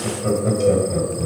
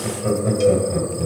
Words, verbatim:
(no speech)